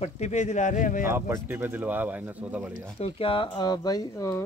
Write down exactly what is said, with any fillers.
पट्टी पे दिला रहे हैं भाई? हाँ पट्टी पे दिलवाया भाई ने, सौदा बढ़िया। तो क्या भाई